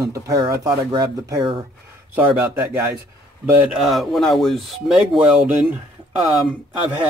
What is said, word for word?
The pair. I thought I grabbed the pair. Sorry about that, guys. But uh, when I was M E G welding, um, I've had